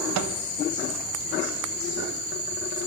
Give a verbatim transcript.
(no speech)